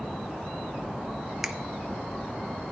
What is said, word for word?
(no speech)